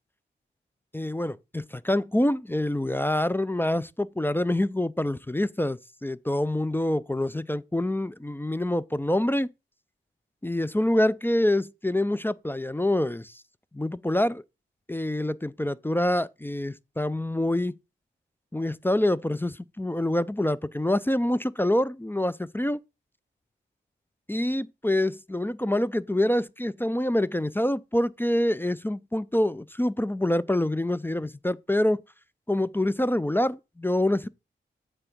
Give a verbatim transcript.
Eh, bueno, está Cancún, el lugar más popular de México para los turistas. Eh, todo el mundo conoce Cancún mínimo por nombre y es un lugar que es- tiene mucha playa, ¿no? Es muy popular. Eh, la temperatura eh, está muy, muy estable, por eso es un pu- un lugar popular, porque no hace mucho calor, no hace frío. Y pues lo único malo que tuviera es que está muy americanizado porque es un punto súper popular para los gringos ir a visitar, pero como turista regular, yo aún así